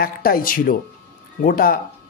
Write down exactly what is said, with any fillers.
একটাই ছিল, গোটা